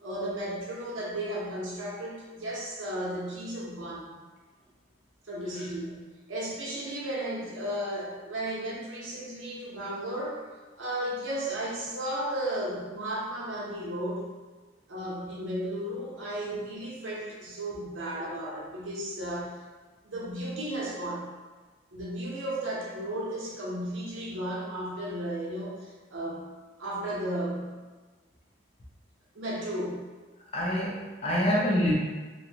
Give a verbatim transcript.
Uh, the bedroom that they have constructed, yes, uh, the trees have gone from the city. Especially when I uh, when I went recently to Bangalore, uh, yes, I saw the Mahatma Gandhi Road uh, in Bengaluru. I really felt so bad about it because uh, the beauty has gone. The beauty of that road is completely gone after uh, you know uh, after the metro. I I have been